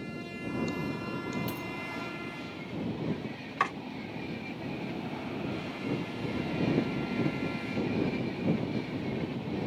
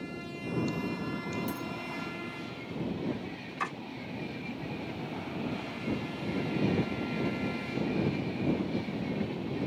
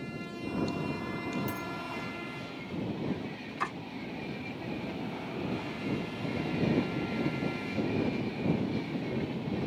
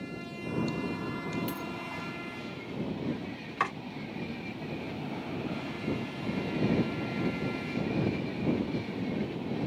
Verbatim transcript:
(no speech)